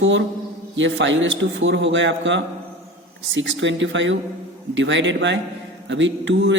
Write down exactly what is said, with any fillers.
four, ये five raise to four हो गया आपका six twenty five divided by, अभी टू